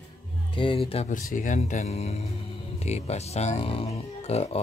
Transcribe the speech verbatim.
Oke, kita bersihkan dan dipasang ke